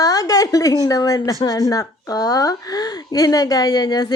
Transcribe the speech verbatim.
Ah, galing naman ng anak ko. Ginagaya niya si